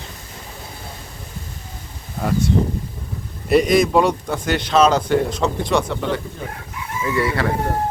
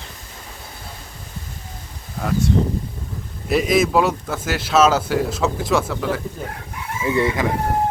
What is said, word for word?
আচ্ছা, এই বলদ আছে, ষাঁড় আছে, সবকিছু আছে আপনাদের এই যে এখানে?